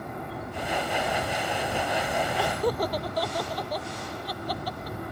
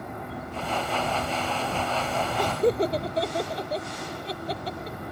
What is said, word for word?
(no speech)